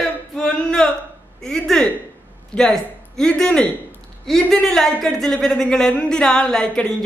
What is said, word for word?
പൊന്നോ ഇത് ഗൈസ് ഇതിന് ഇതിന് ലൈക്ക് അടിച്ചില്ല പിന്നെ നിങ്ങൾ എന്തിനാണ് ലൈക്ക് അടിക്കുക?